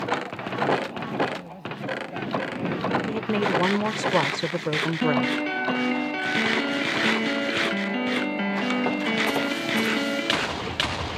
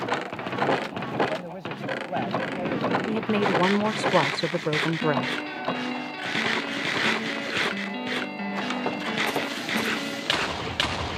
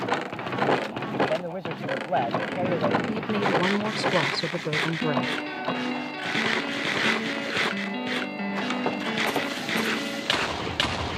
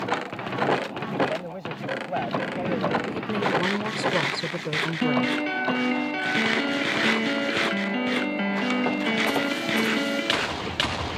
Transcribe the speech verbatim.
Then the wizards were glad to carry away. He had made one more splash with the broken bread.